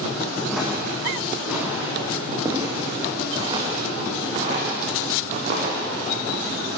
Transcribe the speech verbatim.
(no speech)